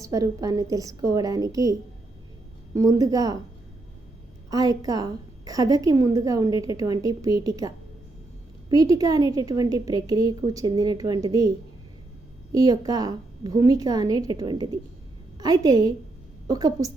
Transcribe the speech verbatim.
స్వరూపాన్ని తెలుసుకోవడానికి ముందుగా ఆ యొక్క కథకి ముందుగా ఉండేటటువంటి పీఠిక పీఠిక అనేటటువంటి ప్రక్రియకు చెందినటువంటిది ఈ యొక్క భూమిక అనేటటువంటిది. అయితే ఒక పుస్తకం